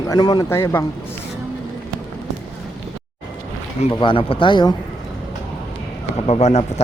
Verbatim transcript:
Ano muna tayo bang? Baba na po tayo. Nakababa na po tayo.